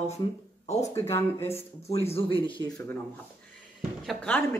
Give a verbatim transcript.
aufgegangen ist, obwohl ich so wenig Hefe genommen habe. Ich habe gerade mit